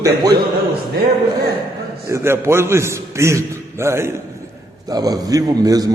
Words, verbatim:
Depois, os nervos, né? E depois o espírito, né? Aí estava vivo mesmo.